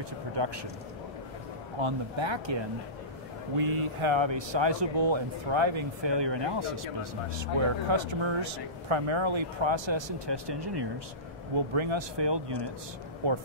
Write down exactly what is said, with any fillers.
to production. On the back end, we have a sizable and thriving failure analysis business where customers, primarily process and test engineers, will bring us failed units or